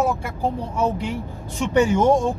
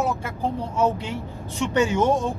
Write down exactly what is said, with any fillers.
colocar como alguém superior ou